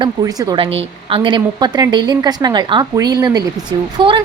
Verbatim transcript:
കുഴിച്ചു തുടങ്ങി. അങ്ങനെ മുപ്പത്തിരണ്ട് എല്ലിൻ കഷ്ണങ്ങൾ ആ കുഴിയിൽ നിന്ന് ലഭിച്ചു. ഫോറിൻ